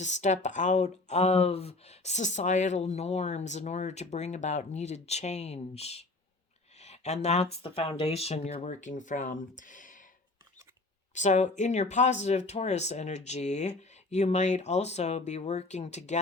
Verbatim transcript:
to step out of societal norms in order to bring about needed change. And that's the foundation you're working from. So in your positive Taurus energy, you might also be working together